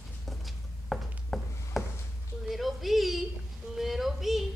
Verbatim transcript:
Little B, little B.